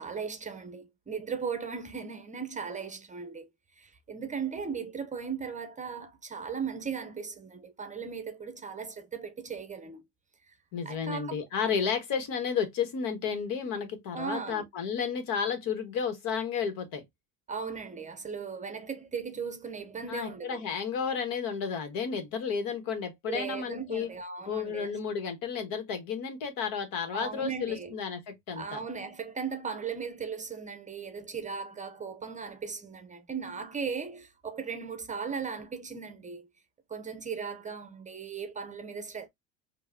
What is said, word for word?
చాలా ఇష్టమండి. నిద్రపోవటం అంటేనే నాకు చాలా ఇష్టమండి. ఎందుకంటే నిద్రపోయిన తర్వాత చాలా మంచిగా అనిపిస్తుందండి. పనుల మీద కూడా చాలా శ్రద్ధ పెట్టి చేయగలను. ఆహ్, నిజమేనండి. కాకప్ ఆ రిలాక్సేషన్ అనేదొచ్చేసిందంటే అండి, మనకి తర్వాత ఆ! పనులన్నీ చాలా చురుగ్గా, ఉత్సాహంగా వెళ్ళిపోతాయి. అవునండి. అసలు వెనక్కి తిరిగి చూసుకునే ఆ! ఇబ్బందే ఎక్కడ ఉండదు. హ్యాంగోవర్ అనేదుండదు. అదే నిద్ర లేదనుకోండి, ఎప్పుడైనా మనకి లేదనుకోండి. ఓ అవునండి. రెండు, అసలు. మూడు గంటలు నిద్ర తగ్గిందంటే తర్వాత, తర్వాత రోజు అవునండి. తెలుస్తుంది దాని ఎఫెక్ట్ అంతా. అవును. ఎఫెక్ట్ అంతా పనుల మీద తెలుస్తుందండి. ఏదో చిరాగ్గా, కోపంగా అనిపిస్తుందండి. అంటే నాకే ఒక రెండు, మూడు సార్లు అలా అనిపిచ్చిందండి. కొంచెం చిరాగ్గా ఉండి, ఏ పనుల మీద శ్ర